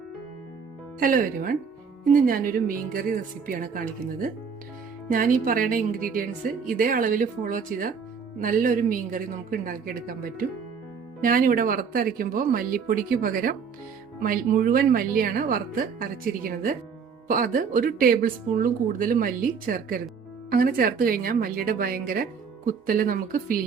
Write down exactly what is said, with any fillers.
Hello everyone, ഇന്ന് ഞാനൊരു മീൻകറി റെസിപ്പിയാണ് കാണിക്കുന്നത്. ഞാൻ ഈ പറയുന്ന ഇൻഗ്രീഡിയൻസ് ഇതേ അളവിൽ ഫോളോ ചെയ്താൽ നല്ലൊരു മീൻകറി നമുക്ക് ഉണ്ടാക്കിയെടുക്കാൻ പറ്റും. ഞാനിവിടെ വറുത്തരയ്ക്കുമ്പോൾ മല്ലിപ്പൊടിക്ക് പകരം മുഴുവൻ മല്ലിയാണ് വറുത്ത് അരച്ചിരിക്കുന്നത്. അപ്പോൾ അത് ഒരു ടേബിൾ സ്പൂണിലും കൂടുതൽ മല്ലി ചേർക്കരുത്. അങ്ങനെ ചേർത്ത് കഴിഞ്ഞാൽ മല്ലിയുടെ ഭയങ്കര കുത്തല് നമുക്ക് ഫീൽ